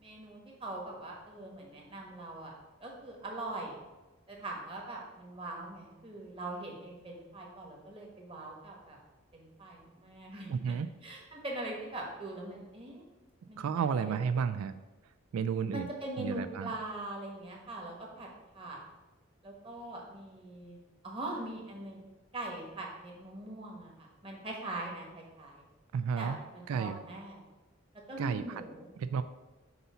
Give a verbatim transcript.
เมนูที่เขาแบบว่าเออเหมือนแนะนำเราอ่ะก็คืออร่อยแต่ถามว่าแบบมันว้าวไหมคือเราเห็นในเป็นไฟก่อนเราก็เลยไปว้าวกับแบบเป็นไฟมากอือฮึมันเป็นอะไรที่แบบดูแล้วมันเอ๊ะมันเขาเอาอะไรมาให้บ้างครับเมนูอื่นมันจะเป็นเมนูๆมีอะไรบ้างปลาอะไรอย่างเงี้ยค่ะแล้วก็ผัดผักแล้วก็มีอ๋อมีอันหนึงไก่ผัดเม็ดมะม่วงอะค่ะมันคล้ายๆนะคล้ายอะฮะๆแต่มันกไก่รอบมากแล้วก็ไก่มีหมูผัดเม็ดมะ